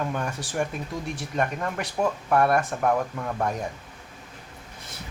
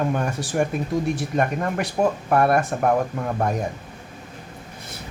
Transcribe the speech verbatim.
ang masuswerteng two digit lucky numbers po para sa bawat mga bayan.